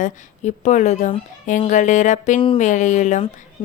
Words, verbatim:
இப்பொழுதும் எங்கள் இறப்பின் வேளையிலும்